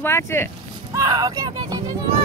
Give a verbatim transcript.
Watch it. Oh, okay, okay, okay, okay.